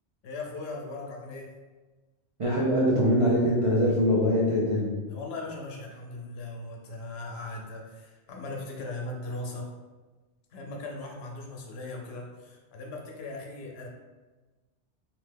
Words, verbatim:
ايه يا اخويا، اخبارك عامل ايه؟ يا حبيب قلبي، طمنا عليك. انت انا زي الفل والله. انت ايه الدنيا؟ والله يا باشا ماشي الحمد لله، وت- قاعد عمال افتكر ايام الدراسه، ايام ما كان الواحد ما عندوش مسؤوليه وكده. بعدين بفتكر يا اخي،